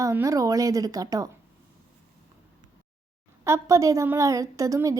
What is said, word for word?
ഒന്ന് റോൾ ചെയ്തെടുക്കാം കേട്ടോ. അപ്പോൾ അതേ നമ്മൾ അടുത്തതും ഇത്